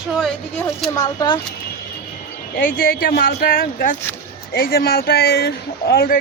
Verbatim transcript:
এদিকে হচ্ছে মালটা, এই যে এটা মালটা গাছ, এই যে মালটা অলরেডি